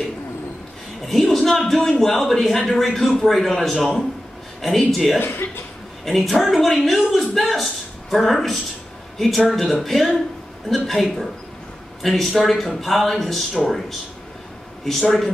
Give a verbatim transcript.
And he was not doing well, but he had to recuperate on his own. And he did. And he turned to what he knew was best for Ernest. He turned to the pen and the paper. And he started compiling his stories. He started